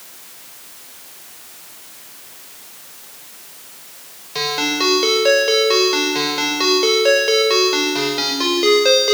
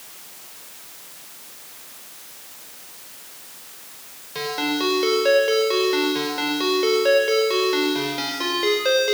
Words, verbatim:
(no speech)